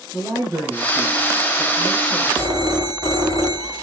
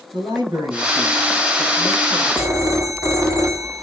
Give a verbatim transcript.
The library is here.